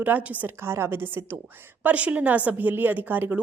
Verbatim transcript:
ರಾಜ್ಯ ಸರ್ಕಾರ ವಿಧಿಸಿತ್ತು. ಪರಿಶೀಲನಾ ಸಭೆಯಲ್ಲಿ ಅಧಿಕಾರಿಗಳು